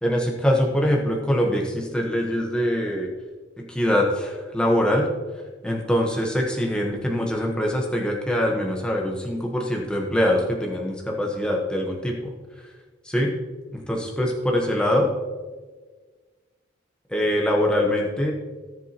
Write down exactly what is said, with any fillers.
En ese caso, por ejemplo, en Colombia existen leyes de equidad laboral, entonces se exigen que en muchas empresas tenga que al menos haber un cinco por ciento de empleados que tengan discapacidad de algún tipo, ¿sí? Entonces, pues por ese lado, eh, laboralmente